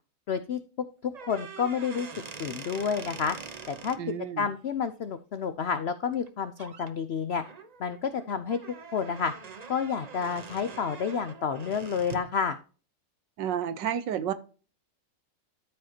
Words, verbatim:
โดยที่พวกทุกคนก็ไม่ได้รู้สึกฝืนด้วยนะคะ แต่ถ้าอืกิจกรรมม ที่มันสนุก ๆ อะค่ะ แล้วก็มีความทรงจำดี ๆ เนี่ย มันก็จะทำให้ทุกคนน่ะค่ะ ก็อยากจะใช้ต่อได้อย่างต่อเนื่องเลยล่ะค่ะ เอ่อ ถ้าเกิดว่า